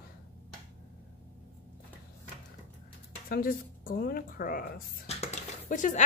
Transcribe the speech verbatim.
So I'm just going across, which is